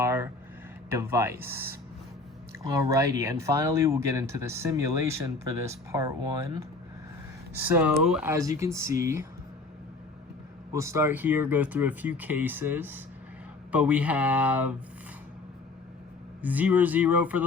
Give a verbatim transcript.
our device. Alrighty, and finally we'll get into the simulation for this part one. So as you can see, we'll start here, go through a few cases, but we have zero zero for the